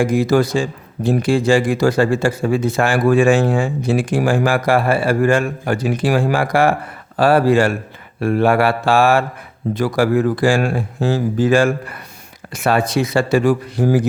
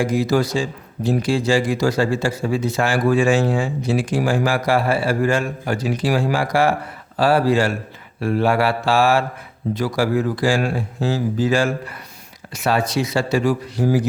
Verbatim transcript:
गीतों से जिनकी जय गीतों से अभी तक सभी दिशाएं गूंज रही हैं, जिनकी महिमा का है अविरल और जिनकी महिमा का अविरल लगातार, जो कभी रुके नहीं, विरल साक्षी सत्य रूप हिम